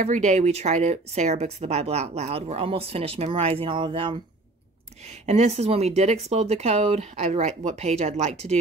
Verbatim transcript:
Every day we try to say our books of the Bible out loud. We're almost finished memorizing all of them. And this is when we did explode the code. I would write what page I'd like to do.